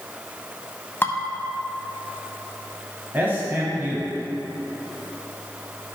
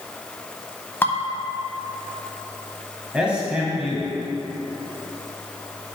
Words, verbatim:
S M U